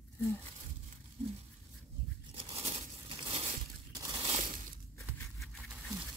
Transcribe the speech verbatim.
Mm. Mm.